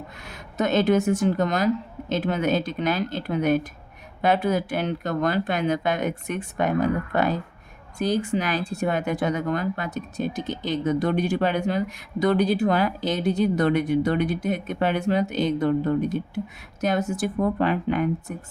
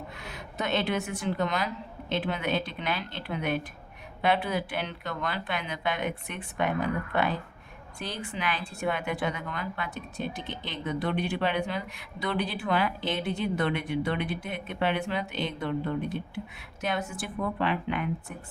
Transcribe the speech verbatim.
तो eight to sixteen का one, eight one eight एक nine, eight one eight. five to the ten का one, five the five एक six, five one the five, six nine छः बारह तेरह चौदह का one, पाँच एक छः, ठीक है एक दो दो डिजिट पार्ट इसमें दो डिजिट हुआ ना, एक डिजिट दो डिजिट दो डिजिट के पार्ट इसमें तो एक दो दो डिजिट, तो यहाँ पे सोचिए फोर पॉइंट नाइन सिक्स